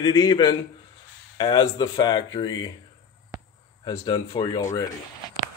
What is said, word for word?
it even as the factory has done for you already.